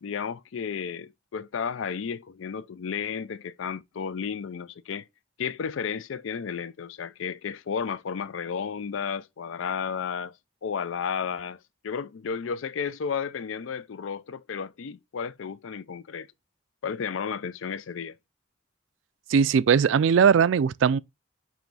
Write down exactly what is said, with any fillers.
digamos que tú estabas ahí escogiendo tus lentes, que están todos lindos y no sé qué. ¿Qué preferencia tienes de lente? O sea, ¿qué, qué forma? ¿Formas redondas, cuadradas, ovaladas? Yo creo, yo, yo sé que eso va dependiendo de tu rostro, pero a ti, ¿cuáles te gustan en concreto? ¿Cuáles te llamaron la atención ese día? Sí, sí, pues a mí la verdad me gusta